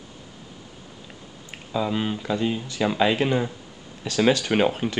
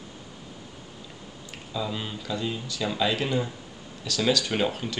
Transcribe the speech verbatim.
ähm, quasi, sie haben eigene S M S-Töne auch